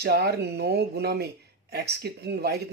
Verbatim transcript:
चार नौ गुना में एक्स कितने वाई कितने